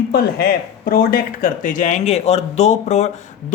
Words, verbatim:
simple है, product करते जाएंगे और दो प्रो